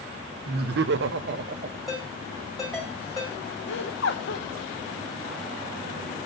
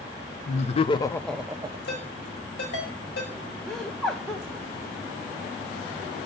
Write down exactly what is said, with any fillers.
(no speech)